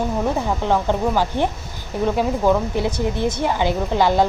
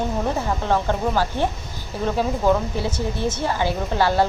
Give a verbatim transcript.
হলুদ হালকা লঙ্কার গুঁড়ো মাখিয়ে এগুলোকে আমি গরম তেলে ছেড়ে দিয়েছি আর এগুলোকে লাল লাল